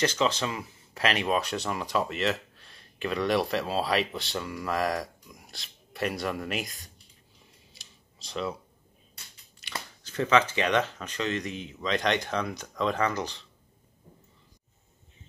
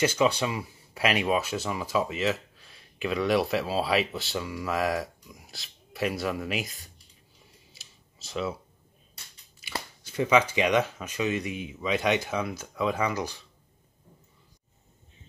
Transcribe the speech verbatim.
just got some penny washers on the top of here. Give it a little bit more height with some uh, pins underneath. So let's put it back together. I'll show you the right height and how it handles.